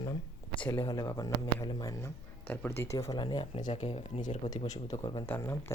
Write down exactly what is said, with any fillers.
নাম, ছেলে হলে বাবার নাম, মেয়ে হলে মায়ের নাম। তারপর দ্বিতীয় ফলানে আপনি যাকে নিজের প্রতি বশীভূত করবেন তার নাম,